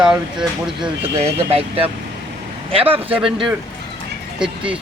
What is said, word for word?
তার ভিতরে পরিচয় এসে বাইকটা অ্যাবাভ সেভেন্টি এইটটি